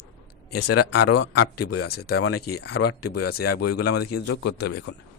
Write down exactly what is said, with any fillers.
এছাড়া আরও আটটি বই আছে, তার মানে কি আরও আটটি বই আছে, আর বইগুলো আমাদের কি যোগ করতে হবে এখন।